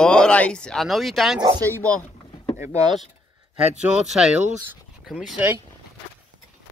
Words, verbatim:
Alright, I know you're dying to see what it was. Heads or tails. Can we see?